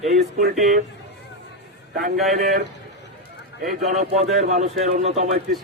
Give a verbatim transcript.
এই স্কুলটি টাঙ্গাইলের এই জনপদের মানুষের অন্যতম একটি